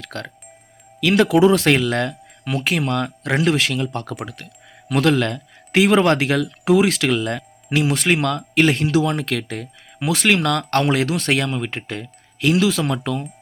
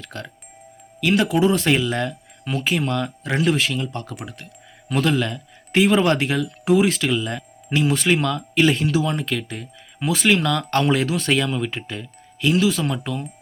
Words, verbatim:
இருக்கார். இந்த கொடூர செயலில் முக்கியமாக ரெண்டு விஷயங்கள் பார்க்கப்படுது. முதல்ல, தீவிரவாதிகள் டூரிஸ்ட்டுகளில் நீ முஸ்லீமா இல்லை ஹிந்துவான்னு கேட்டு முஸ்லீம்னா அவங்கள எதுவும் செய்யாமல் விட்டுட்டு ஹிந்துஸை மட்டும்